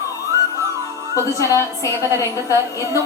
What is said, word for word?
പൊതുജന സേവന രംഗത്ത് എന്നും